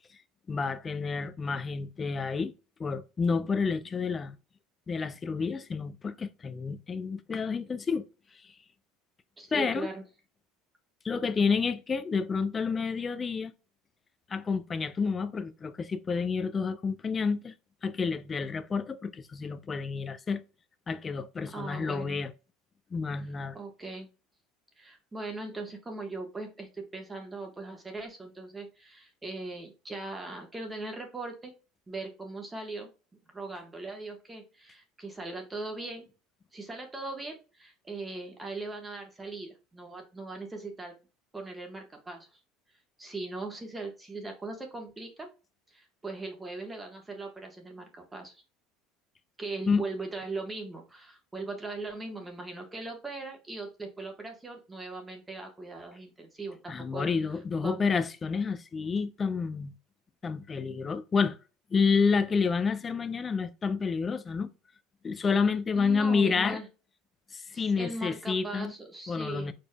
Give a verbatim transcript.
va a tener más gente ahí, por, no por el hecho de la, de la cirugía, sino porque está en, en cuidados intensivos. Sí, Pero claro. lo que tienen es que de pronto al mediodía acompaña a tu mamá, porque creo que sí pueden ir dos acompañantes, a que les dé el reporte, porque eso sí lo pueden ir a hacer, a que dos Ah, personas lo bueno, vean, más nada. ok. Bueno, entonces como yo pues estoy pensando pues hacer eso, entonces eh, ya que nos den el reporte, ver cómo salió, rogándole a Dios que, que salga todo bien. Si sale todo bien, eh, a él le van a dar salida, no va, no va a necesitar poner el marcapasos. Si no, si, se- si la cosa se complica, pues el jueves le van a hacer la operación del marcapasos, que él Mm, vuelve otra vez lo mismo, vuelve otra vez lo mismo, me imagino que lo opera y ot- después de la operación nuevamente a cuidados intensivos, Amor, tampoco y do- dos va, operaciones así tan, tan peligrosas. Bueno, la que le van a hacer mañana no es tan peligrosa, ¿no? Solamente van a no, el, mirar mar, si el necesitan marcapasos, o no lo sí, necesitan.